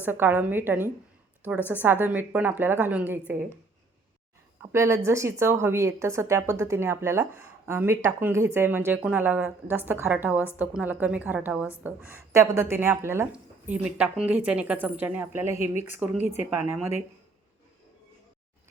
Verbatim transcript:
असं काळं मीठ आणि थोडंसं साधं मीठ पण आपल्याला घालून घ्यायचं आहे. आपल्याला जशी चव हवी आहे तसं त्या पद्धतीने आपल्याला मीठ टाकून घ्यायचं आहे. म्हणजे कुणाला जास्त खारट हवं असतं, कुणाला कमी खारट हवं असतं, त्या पद्धतीने आपल्याला हे मीठ टाकून घ्यायचं आहे. एका चमच्याने आपल्याला हे मिक्स करून घ्यायचं आहे पाण्यामध्ये.